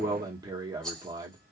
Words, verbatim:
well then, Perry, I replied.